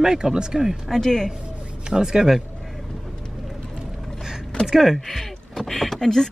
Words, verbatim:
Makeup, let's go. I do. Oh, let's go, babe. Let's go. And just